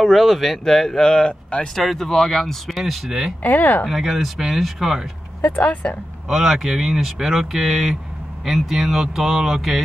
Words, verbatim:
relevant that uh, I started the vlog out in Spanish today. I know. And I got a Spanish card. That's awesome. Hola Kevin, espero que entiendo todo lo que